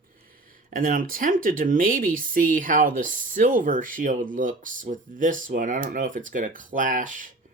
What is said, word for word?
And then I'm tempted to maybe see how the silver shield looks with this one. I don't know if it's going to clash